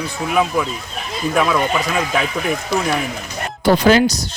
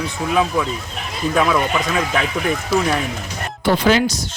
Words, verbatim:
শুনলাম পরে, কিন্তু আমার অপারেশনের দায়িত্বটা একটু নেয়নি। তো ফ্রেন্ডস,